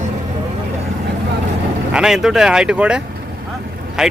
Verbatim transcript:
అన్న ఎంత ఉంటాయి హైట్ కూడా?